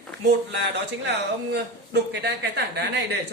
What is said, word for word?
Một là đó chính là ông đục cái cái tảng đá này để cho